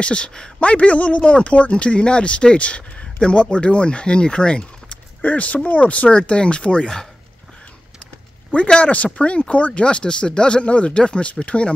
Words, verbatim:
This might be a little more important to the United States than what we're doing in Ukraine. Here's some more absurd things for you. We got a Supreme Court justice that doesn't know the difference between a